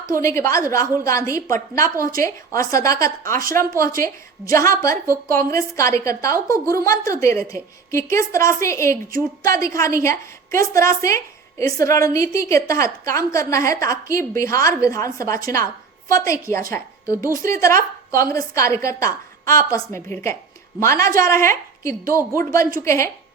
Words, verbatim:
होने के बाद राहुल गांधी पटना पहुंचे और सदाकत आश्रम पहुंचे, जहां पर वो कांग्रेस कार्यकर्ताओं को गुरु मंत्र दे रहे थे कि किस तरह से एकजुटता दिखानी है, किस तरह से इस रणनीति के तहत काम करना है ताकि बिहार विधानसभा चुनाव फतेह किया जाए। तो दूसरी तरफ कांग्रेस कार्यकर्ता आपस में भिड़ गए। माना जा रहा है कि दो गुट बन चुके हैं,